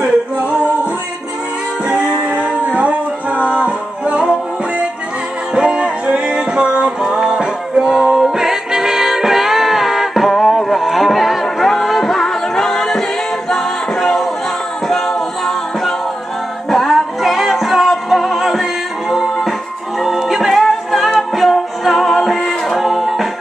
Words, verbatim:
Roll it down, in your time. Roll it down, don't change my mind. Roll it down, right. All right. You gotta roll while the rolling is on. Roll on, roll on, roll on. While the caps are falling, you better stop your stalling.